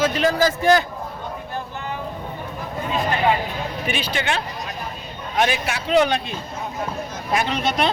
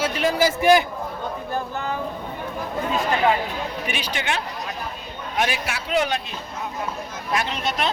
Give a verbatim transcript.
দিলেন গাছকে তিরিশ টাকা। আর এই কাঁকরোল নাকি? কাঁকরোল কত?